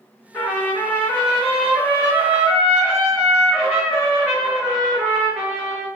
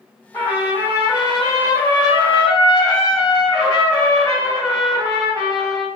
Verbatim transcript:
(no speech)